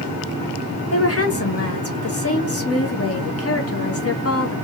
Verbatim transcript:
They were handsome lads, with the same smooth way that characterized their father.